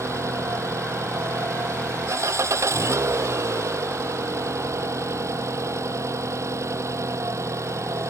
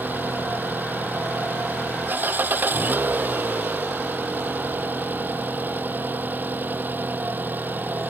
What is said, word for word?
(no speech)